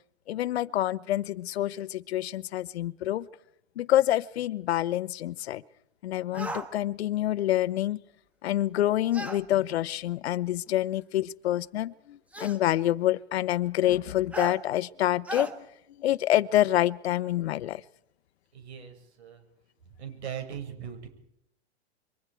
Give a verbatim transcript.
Even my confidence in social situations has improved because I feel balanced inside and I want to continue learning and growing without rushing. And this journey feels personal and valuable, and I'm grateful that I started it at the right time in my life. Yes, uh, and that is beautiful.